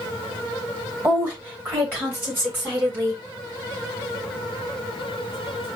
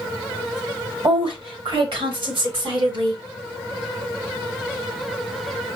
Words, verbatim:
Oh, cried Constance excitedly.